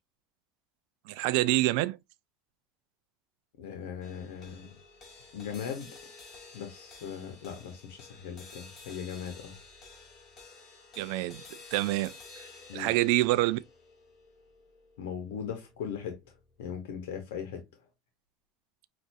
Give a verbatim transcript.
الحاجة دي جماد. آه، جماد. بس آه، لا، بس مش هسهل لك يعني. هي جماد اه. جماد، تمام. مم. الحاجة دي بره البيت. موجودة في كل حتة، يعني ممكن تلاقيها في أي حتة.